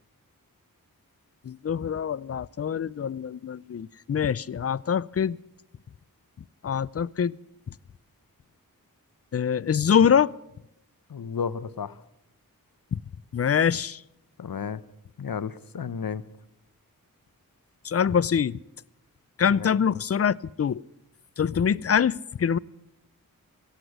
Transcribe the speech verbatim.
الزهرة ولا عطارد ولا المريخ؟ ماشي، أعتقد أعتقد آه، الزهرة. الزهرة صح. ماشي. تمام، يلا اسألني انت. سؤال بسيط. كم تبلغ سرعة الضوء؟ ثلاثمائة ألف كيلومتر